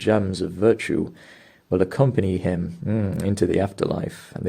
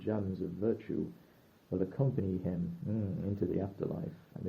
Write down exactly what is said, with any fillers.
gems of virtue will accompany him mm, into the afterlife, and